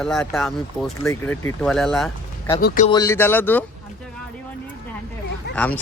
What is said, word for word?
चला आता आम्ही पोहोचलो इकडे टिटवाल्याला. काकू काय बोलली त्याला तू? आमच्या गाडीवर ध्यान ठेवा.